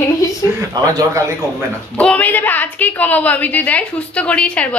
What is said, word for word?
আমার জ্বর কালকে কমবে না, কমে যাবে, আজকেই কমাবো আমি, তুই দেখ সুস্থ করিয়ে ছাড়বো।